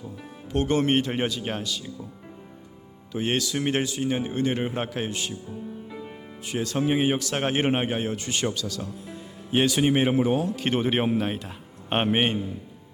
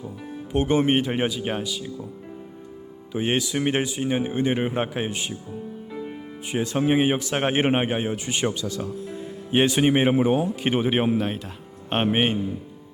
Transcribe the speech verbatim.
복음이 들려지게 하시고 또 예수 믿을 수 있는 은혜를 허락하여 주시고 주의 성령의 역사가 일어나게 하여 주시옵소서. 예수님의 이름으로 기도드리옵나이다. 아멘.